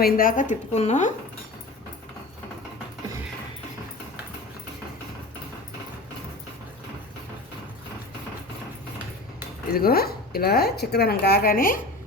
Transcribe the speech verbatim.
ఇందాక తిప్పుకున్నాం. ఇదిగో ఇలా చిక్కదనం కాగానే